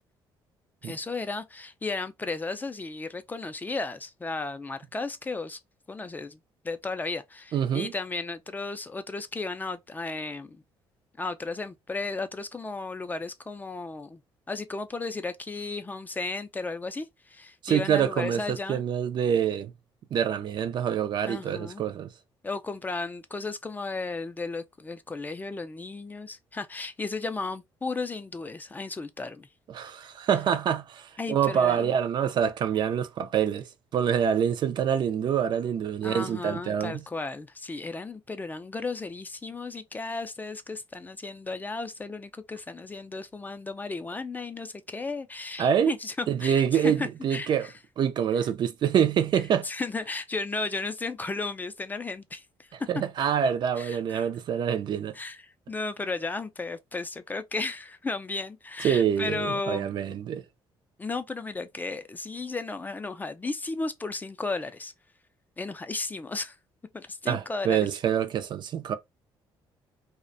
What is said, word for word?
Eso era, y eran empresas así reconocidas, o sea, marcas que vos conoces de toda la vida. Y Ujú. también otros, otros que iban a, ot- a, em, a otras empresas, a otros como lugares como, así como por decir aquí Home Center o algo así, Sí, iban a claro, como lugares esas allá, tiendas de, de herramientas o de hogar y todas esas ajá. cosas. O compraban cosas como el del el colegio de los niños, y eso llamaban puros hindúes a insultarme. Ay, Como pero para eran, variar, ¿no? O sea, cambian los papeles. Por lo general le insultan al hindú, ahora el hindú venía a insultarte ajá, a tal vos. cual. Sí, eran, pero eran groserísimos y que "Ah, ustedes que están haciendo allá, ustedes lo único que están haciendo es fumando marihuana y no sé qué". Y ¿Ay? yo, Y te dije, te dije que... Uy, ¿cómo lo supiste? yo no, yo no estoy en Colombia, estoy en Argentina. Ah, verdad, bueno, nuevamente está en Argentina. No, pero allá, pe- pues yo creo que también. Sí, Pero, obviamente. no, pero mira que sí, se eno- enojadísimos por cinco dólares. Enojadísimos por Ah, cinco pues dólares. creo que son cinco.